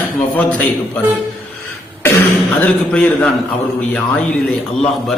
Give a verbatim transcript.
வஃபாத் செய்யப்படுவார்கள். அதற்கு பெயர் தான் அவர்களுடைய ஆயுளிலே அல்லாஹ்